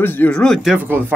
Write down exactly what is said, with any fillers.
It was, it was really difficult to find